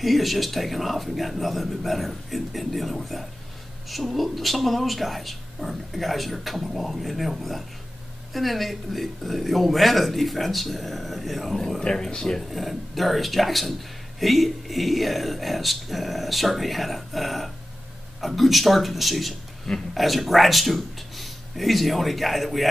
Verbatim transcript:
he has just taken off and got nothing but better in, in dealing with that. So some of those guys are guys that are coming along and dealing with that. And then the, the, the old man of the defense, uh, you know, Darius, uh, yeah. uh, Darius Jackson, he he uh, has uh, certainly had a uh, a good start to the season mm-hmm. as a grad student. He's the only guy that we